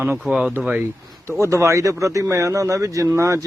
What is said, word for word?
ਨੂੰ ਖਵਾਓ ਦਵਾਈ। ਤੇ ਉਹ ਦਵਾਈ ਦੇ ਪ੍ਰਤੀ ਮੈਂ ਕਹਿੰਦਾ ਹੁੰਦਾ ਵੀ ਜਿੰਨਾ